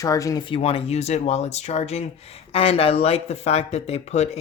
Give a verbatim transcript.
charging if you want to use it while it's charging. And I like the fact that they put